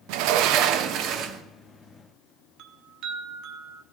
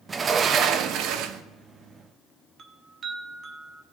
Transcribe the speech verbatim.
(no speech)